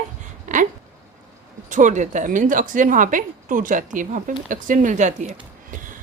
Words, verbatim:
And छोड़ देता है, मीन्स ऑक्सीजन वहाँ पे टूट जाती है, वहाँ पे ऑक्सीजन मिल जाती है।